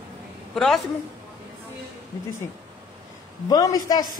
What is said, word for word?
Próximo. vinte e cinco. Vamos estar